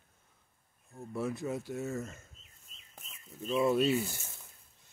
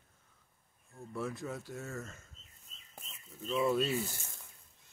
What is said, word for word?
Whole bunch right there. Look at all these.